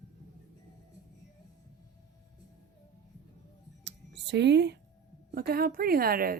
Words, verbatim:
See? Look at how pretty that is.